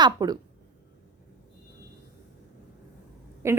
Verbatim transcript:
అప్పుడు